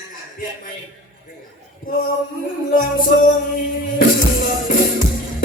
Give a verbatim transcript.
เปลี่ยนไหมผมลองส่ง